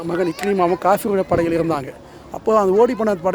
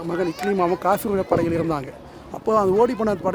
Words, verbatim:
மகன் இட்லி மாமா காஃபி படகில் இருந்தாங்க. அப்போ அது ஓடி போன படகு